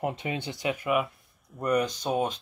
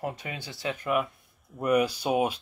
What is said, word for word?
pontoons, et cetera were sourced